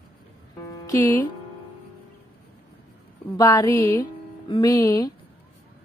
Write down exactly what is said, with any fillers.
के बारे में